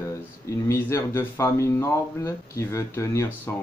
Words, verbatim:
Une misère de famille noble qui veut tenir son